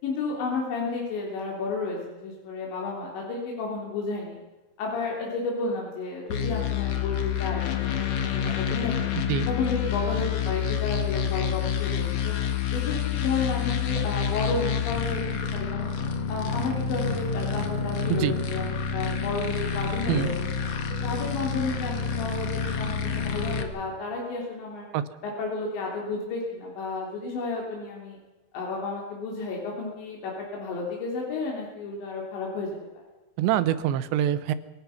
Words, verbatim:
কিন্তু আমার ফ্যামিলিতে যারা বড় রয়েছে, বিশেষ করে বাবা-মা তাদেরকে কখনো বুঝাইনি। আবার আ যেটা বললাম যে যদি আপনি আমি বলতে চাই একটা জিনিস, জি। তখন যদি বলা যেতে পারে সেটা আসলে সবাইকে অবশ্যই বলব। তো এক্ষেত্রে ধরেন আপনাকে আ বড় অন্য কারো সাথে কিন্তু যেমন আ আমার কিন্তু আসলে চা চাচা-চাচী জি। রয়েছে, আ বড় কিছু কাজিনও হুম। রয়েছে। তো তাদের মাধ্যমে কি আমি সহযোগিতা আমার কাছে ভালো হবে বা তারা কি আসলে আমার আচ্ছা। ব্যাপারগুলোকে আদৌ বুঝবে কিনা? বা যদি সহায়তা নিয়ে আমি আ বাবা-মাকে বুঝাই তখন কি ব্যাপারটা ভালোর দিকে যাবে নাকি উল্টো আরো খারাপ হয়ে যেতে পারে? না দেখুন আসলে ফ্যা